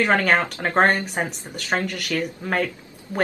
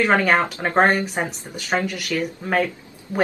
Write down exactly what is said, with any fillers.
running out and a growing sense that the stranger she is made